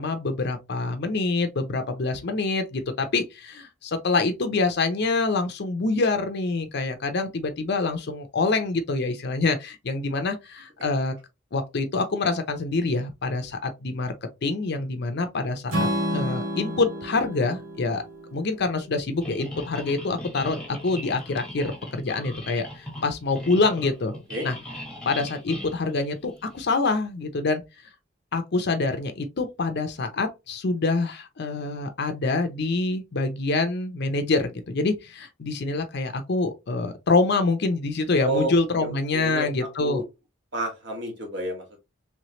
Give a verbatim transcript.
beberapa menit, beberapa belas menit gitu, tapi setelah itu biasanya langsung buyar nih, kayak kadang tiba-tiba langsung oleng gitu ya istilahnya, yang di mana, eee, waktu itu aku merasakan sendiri ya pada saat di marketing yang di mana pada saat, eee, input harga ya mungkin karena sudah sibuk ya, input harga itu aku taruh aku di akhir-akhir pekerjaan itu kayak pas mau pulang gitu. Oke. Nah, pada saat input harganya tuh aku salah gitu dan aku sadarnya itu pada saat sudah, eee, ada di bagian manajer gitu. Jadi di sinilah kayak aku, eee, trauma mungkin di situ ya, muncul Oke oke, traumanya aku gitu. pahami coba ya maksud